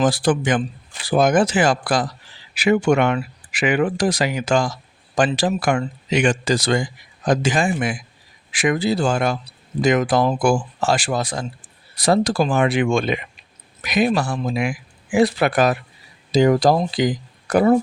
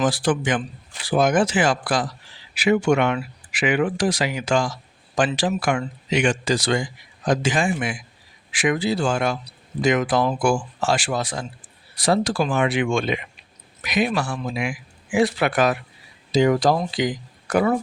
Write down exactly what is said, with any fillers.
नमस्तुभ्यं। स्वागत है आपका शिव पुराण श्रीरुद्र संहिता पंचम खंड इकतीसवें अध्याय में शिवजी द्वारा देवताओं को आश्वासन। संत कुमार जी बोले, हे महामुने, इस प्रकार देवताओं की करुण